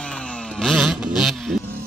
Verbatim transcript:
(no speech)